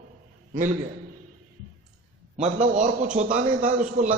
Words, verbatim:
मिल गया। मतलब और कुछ होता नहीं था, उसको